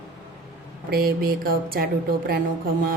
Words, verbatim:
આપણે બે કપ જાડુ ટોપરાનો ખમણ,